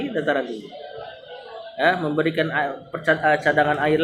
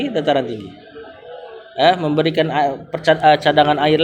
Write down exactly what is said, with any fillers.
dataran tinggi. Ya, memberikan cadangan air